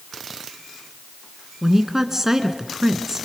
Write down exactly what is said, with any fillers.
When he caught sight of the prince,